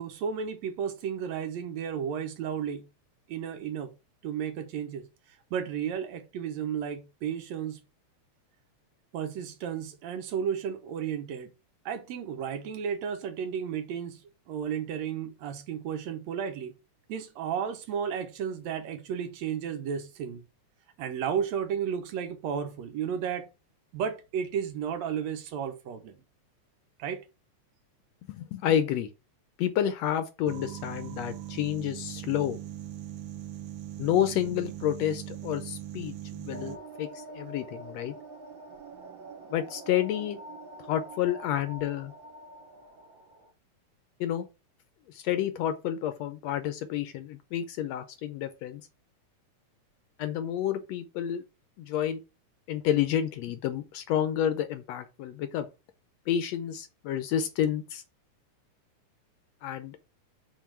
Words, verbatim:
So many people think raising their voice loudly enough, enough to make a changes. But real activism like patience, persistence, and solution oriented. I think writing letters, attending meetings, volunteering, asking questions politely. These all small actions that actually changes this thing. And loud shouting looks like powerful, you know that, but it is not always solve problem, right? I agree. People have to understand that change is slow. No single protest or speech will fix everything, right? But steady, thoughtful, and uh, you know, steady, thoughtful perform participation, it makes a lasting difference. And the more people join intelligently, the m- stronger the impact will become. Patience, persistence, and